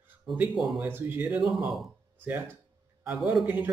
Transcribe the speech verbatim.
Não tem como, é sujeira normal, certo? Agora o que a gente vai